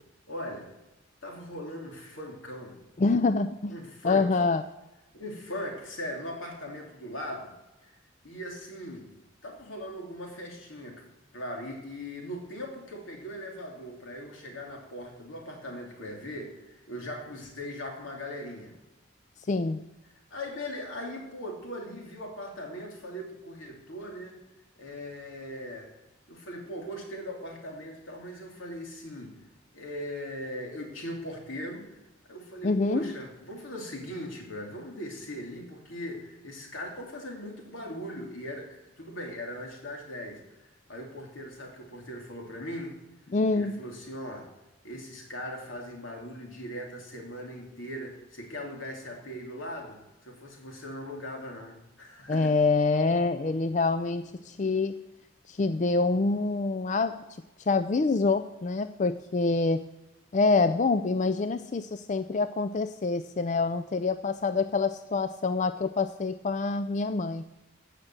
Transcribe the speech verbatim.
Olha, tava rolando um funkão, um funk, Aham. um funk, sério, no apartamento do lado. E assim, tava rolando alguma festinha, claro. E, e no tempo que eu peguei o elevador para eu chegar na porta do apartamento que eu ia ver, eu já cruzei já com uma galerinha. Sim. Aí, beleza, aí, pô, tô ali, vi o apartamento, falei pro corretor, né? É, eu falei, pô, gostei do apartamento e tal, mas eu falei assim, é, eu tinha um porteiro, aí eu falei, Uhum. poxa, vamos fazer o seguinte, brother, vamos descer ali, porque esses caras estão fazendo muito barulho, e era, tudo bem, era antes das dez. Aí o porteiro, sabe o que o porteiro falou pra mim? Ele Hum. falou assim, ó, esses caras fazem barulho direto a semana inteira. Você quer alugar esse A P aí do lado? Se eu fosse você, eu não alugava, não. É, ele realmente te, te deu um, a- te, te avisou, né? Porque é bom, imagina se isso sempre acontecesse, né? Eu não teria passado aquela situação lá que eu passei com a minha mãe.